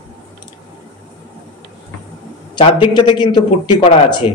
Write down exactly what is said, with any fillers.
চারদিকটাতে কিন্তু পুট্টি করা আছে।